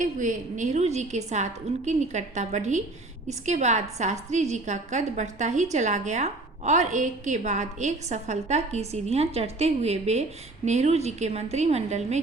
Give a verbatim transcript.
हुए नेहरू जी के साथ उनकी निकटता बढ़ी। इसके बाद शास्त्री जी का कद बढ़ता ही चला गया और एक के बाद एक सफलता की सीढ़ियां चढ़ते हुए वे नेहरू जी के मंत्रिमंडल में